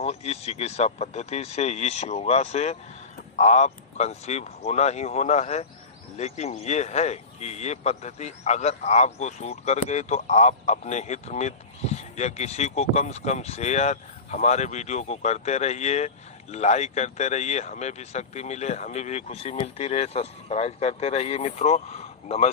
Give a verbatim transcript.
हो। इस चिकित्सा पद्धति से, इस योगा से आप कंसीव होना ही होना है। लेकिन ये है कि ये पद्धति अगर आपको सूट कर गई तो आप अपने हित मित्र या किसी को कम से कम शेयर हमारे वीडियो को करते रहिए, लाइक करते रहिए, हमें भी शक्ति मिले, हमें भी खुशी मिलती रहे। सब्सक्राइब करते रहिए मित्रों। नमस्कार।